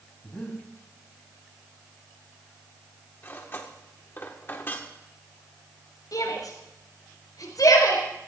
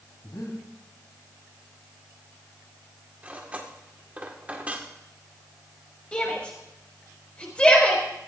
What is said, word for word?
Mm. Damn it! Damn it!